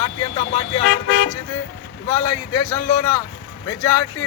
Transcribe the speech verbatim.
Bharatiya Janata party ఆవిర్భవించింది. ఇవాళ ఈ దేశంలోన మెజారిటీ